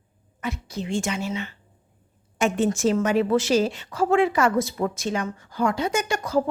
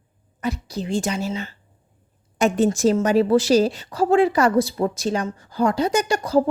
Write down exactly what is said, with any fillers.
আর কেউই জানে না। একদিন চেম্বারে বসে খবরের কাগজ পড়ছিলাম, হঠাৎ একটা খবর